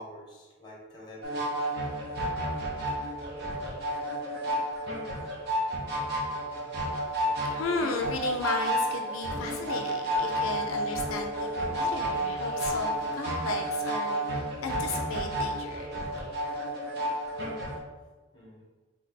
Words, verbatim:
powers like telepathy. Hmm, reading minds could be fascinating. It could understand people better, help solve complex or anticipate danger.